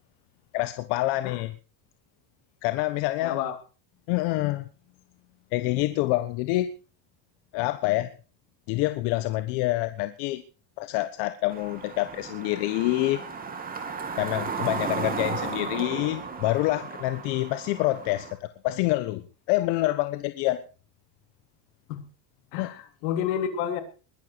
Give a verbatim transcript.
keras kepala nih. Karena misalnya mm-mm, kayak kayak gitu bang. Jadi apa ya? Jadi aku bilang sama dia nanti pas saat, saat kamu udah capek sendiri karena kebanyakan ngerjain sendiri, barulah nanti pasti protes kataku, pasti ngeluh. Eh bener bang kejadian. Mungkin ini bang ya,